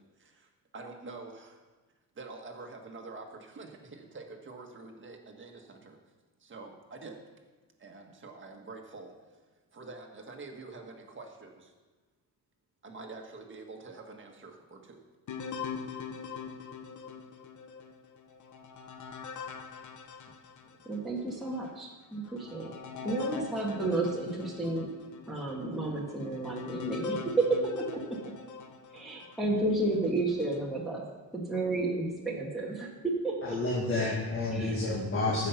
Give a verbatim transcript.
I don't know that I'll ever have another opportunity to take a tour through a data center. So I did, and so I am grateful for that. If any of you have any questions, I might actually be able to have an answer or two. Well, thank you so much. I appreciate it. You always have the most interesting um, moments in your life meeting. I appreciate that you share them with us. It's very expansive. I love that all of these are bosses.